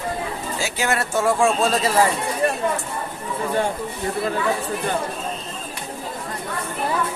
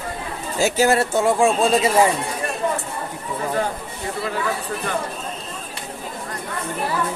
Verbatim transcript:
একেবারে তলপর উপলক্ষে লাইন